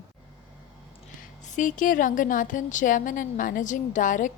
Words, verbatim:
C K Ranganathan, Chairman and Managing Director,